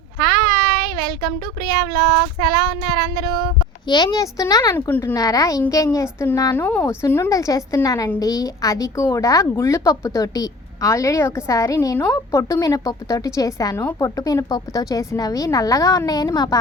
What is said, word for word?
Hi, welcome to Priya vlogs. ఎలా ఉన్నారు అందరూ? ఏం చేస్తున్నాను అనుకుంటున్నారా? ఇంకేం చేస్తున్నాను, సున్నుండలు చేస్తున్నానండి. అది కూడా గుళ్ళు పప్పుతోటి. ఆల్రెడీ ఒకసారి నేను పొట్టు మినపప్పుతోటి చేశాను. పొట్టు మినపప్పుతో చేసినవి నల్లగా ఉన్నాయని మా